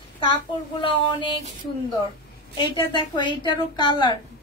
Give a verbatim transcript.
কাপড়গুলো অনেক সুন্দর। এইটা দেখো, এইটারও কালার